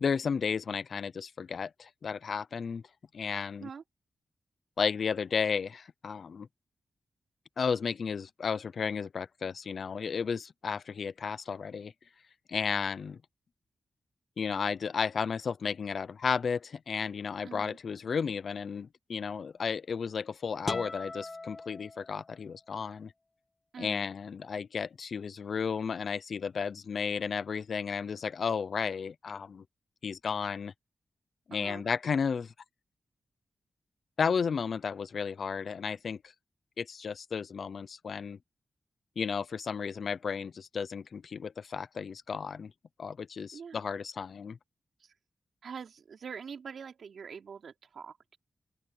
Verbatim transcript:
There's some days when I kinda just forget that it happened, and, Uh-huh. like, the other day, um, I was making his I was preparing his breakfast, you know, it it was after he had passed already, and, you know, I d I found myself making it out of habit, and, you know, I brought it Mhm. to his room even, and, you know, I it was, like, a full hour that I just completely forgot that he was gone, Mhm. and I get to his room, and I see the bed's made and everything, and I'm just like, "Oh, right, um, he's gone," Uh-huh. and that kind of that was a moment that was really hard, and I think it's just those moments when, you know, for some reason, my brain just doesn't compete with the fact that he's gone, uh, which is the Yeah. hardest time. Has is there anybody, like, that you're able to talk to?